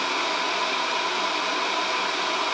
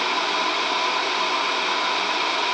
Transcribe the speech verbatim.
(no speech)